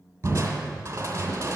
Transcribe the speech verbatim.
(no speech)